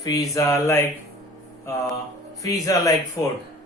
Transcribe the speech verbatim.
fees are like uh, fees are like food.